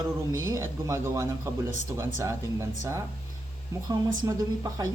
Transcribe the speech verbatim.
marurumi at gumagawa ng kabulastugan sa ating bansa, mukhang mas madumi pa kayo.